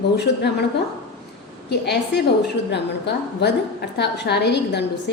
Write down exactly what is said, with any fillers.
बहुश्रुत ब्राह्मण का कि ऐसे बहुश्रुत ब्राह्मण का वध अर्थात शारीरिक दंड उसे